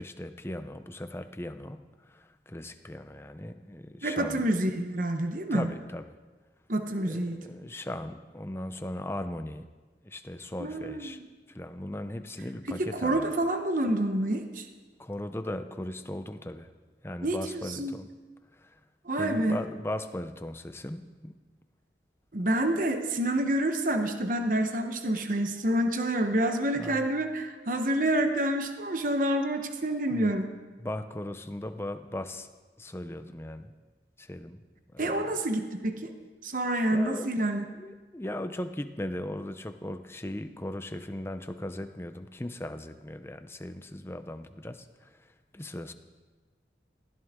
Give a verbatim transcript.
işte piyano, bu sefer piyano, klasik piyano yani. Ve Batı müziği herhalde değil mi? Tabii tabii. Batı müziği. Şan, ondan sonra armoni, işte solfej filan, bunların hepsini bir paket. Peki koroda aldım. Falan bulundun mu hiç? Koroda da korist oldum tabii. Yani ne bas bariton. Vay be. Ba bas bariton sesim. Ben de Sinan'ı görürsem işte ben ders almıştım, şu enstrüman çalıyorum. Biraz böyle kendimi hazırlayarak gelmiştim ama şu an ağzım açık seni dinliyorum. Bach korosunda ba bas söylüyordum yani. Şeydim. E o nasıl gitti peki? Sonra yani ya, nasıl ilerledi? Ya o çok gitmedi. Orada çok o şeyi, koro şefinden çok haz etmiyordum. Kimse haz etmiyordu yani. Sevimsiz bir adamdı biraz. Bir süre